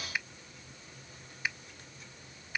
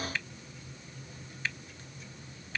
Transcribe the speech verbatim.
(no speech)